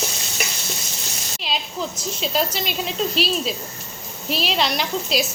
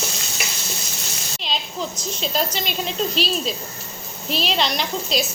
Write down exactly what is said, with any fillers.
Add করছি সেটা হচ্ছে আমি এখানে একটু হিং দেবো। হিঙে রান্না খুব টেস্ট